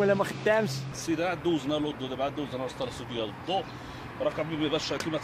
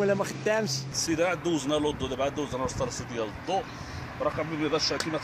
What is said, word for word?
ولا ما خدامش السيده دوزنا لو الضو دابا دوزنا نوصل السوق ديال الضو راه كنبيض الشكل